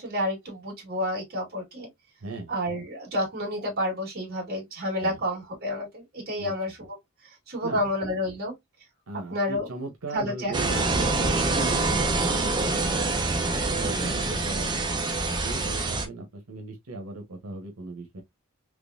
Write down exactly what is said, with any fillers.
আসলে আরেকটু বুঝবো আ একে অপরকে। হ্যাঁ। আর যত্ন নিতে পারবো সেইভাবে ঝামেলা হ্যাঁ। কম হবে আমাদের। এটাই আমার আচ্ছা। শুভ না। শুভকামনা রইলো। আ আপনি আপনারও ভালো চমৎকারভাবে যাক। বললেন যে ভালো থাকবেন, সুস্থ থাকবেন। আপনার সঙ্গে নিশ্চয়ই আবারও কথা হবে কোন বিষয়ে।